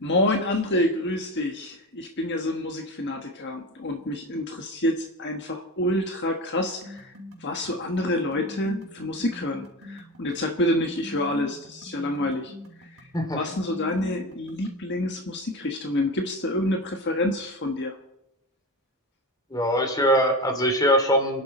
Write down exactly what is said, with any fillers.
Moin André, grüß dich. Ich bin ja so ein Musikfanatiker und mich interessiert es einfach ultra krass, was so andere Leute für Musik hören. Und jetzt sag bitte nicht, ich höre alles, das ist ja langweilig. Was sind so deine Lieblingsmusikrichtungen? Gibt es da irgendeine Präferenz von dir? Ja, ich höre, also ich höre schon